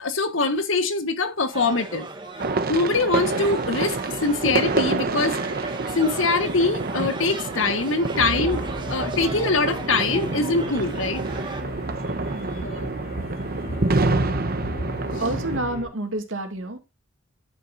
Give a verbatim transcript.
So conversations become performative. Nobody wants to risk sincerity because sincerity uh, takes time, and time uh, taking a lot of time isn't cool, right? Also, now I've not noticed that, you know,